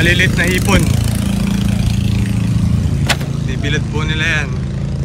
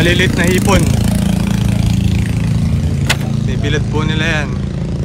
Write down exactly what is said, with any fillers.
Malilit na hipon. Bibilad po nila yan.